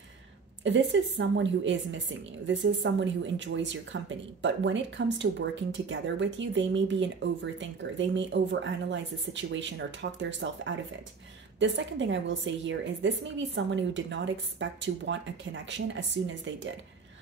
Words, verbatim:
This is someone who is missing you. This is someone who enjoys your company. But when it comes to working together with you, they may be an overthinker. They may overanalyze the situation or talk themselves out of it. The second thing I will say here is this may be someone who did not expect to want a connection as soon as they did.